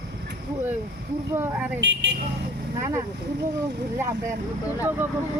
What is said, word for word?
পূর্ব আরে না না পূর্ব ঘুরলে আমরা